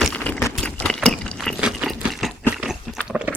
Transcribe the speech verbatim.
(no speech)